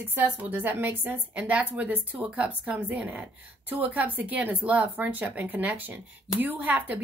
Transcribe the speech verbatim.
successful. Does that make sense? And that's where this Two of Cups comes in at. Two of Cups, again, is love, friendship, and connection. You have to be